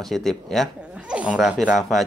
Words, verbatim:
positif ya. Wong Raffi Rafa